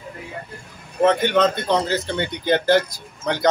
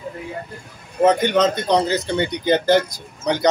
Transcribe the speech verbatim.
वो अखिल भारतीय कांग्रेस कमेटी के अध्यक्ष मल्लिकार्जुन